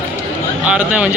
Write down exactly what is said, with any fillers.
अर्धा म्हणजे